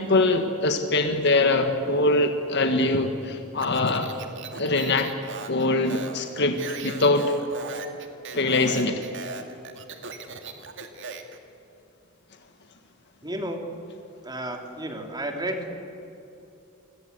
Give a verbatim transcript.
People spend their whole uh, life uh, reenact old script without realizing it. You know, uh, you know, I read